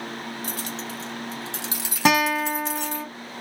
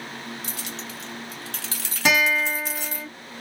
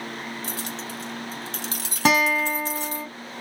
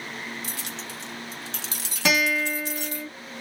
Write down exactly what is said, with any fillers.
(no speech)